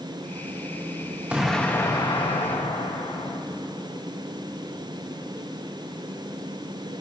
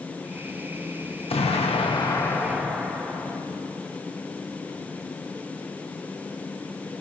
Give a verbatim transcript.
(no speech)